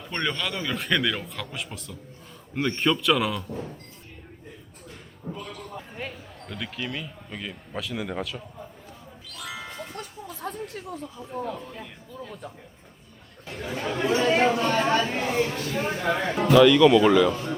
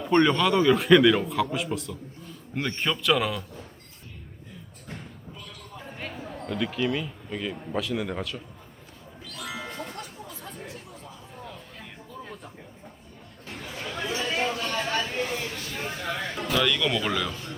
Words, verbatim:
폴리 화덕 이렇게 내려 갖고 싶었어. 근데 귀엽잖아. 느낌이 여기 맛있는 데 갔죠? 먹고 싶은 거 사진 찍어서 가서 그냥 물어보자. 나 이거 먹을래요.